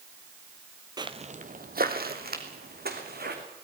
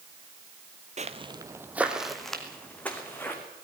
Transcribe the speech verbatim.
(no speech)